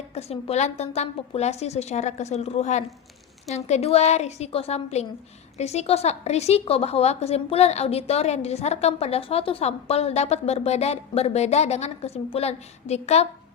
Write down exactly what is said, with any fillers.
kesimpulan tentang populasi secara keseluruhan. Yang kedua, risiko sampling. Risiko, risiko bahwa kesimpulan auditor yang didasarkan pada suatu sampel dapat berbeda, berbeda dengan kesimpulan jika